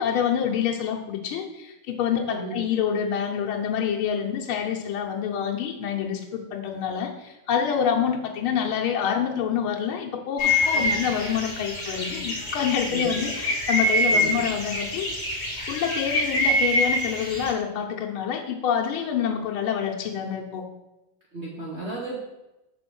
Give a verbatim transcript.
அத வந்து ஒரு டீலர்ஸ் எல்லாம் புடிச்சு, இப்ப வந்து பார்த்தீங்கன்னா, ஈரோடு, பெங்களூர் அந்த மாரி ஏரியாலருந்து சாரீஸ் எல்லாம் வந்து வாங்கி, நான் இங்க டிஸ்ட்ரிபியூட் பண்றதுனால, அதுல ஒரு அமௌண்ட் பார்த்தீங்கன்னா, நல்லாவே ஆரம்பத்துல ஒண்ணும் வரல. இப்ப போக போக ஒரு நல்ல வருமானம் கைக்கு வருது. உட்காந்த இடத்துலயே வந்து நம்ம கையில வருமானம் வந்தங்காட்டி, உள்ள தேவையுள்ள தேவையான செலவுகள்லாம் அதுல பார்த்துக்கிறதுனால, இப்போ அதுலயும் வந்து நமக்கு ஒரு நல்ல வளர்ச்சி தாங்க இப்போ. கண்டிப்பாங்க. அதாவது